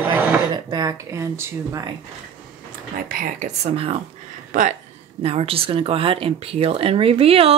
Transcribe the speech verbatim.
If I can get it back into my, my packet somehow. But now we're just going to go ahead and peel and reveal.